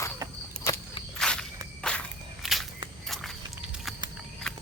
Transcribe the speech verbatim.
(no speech)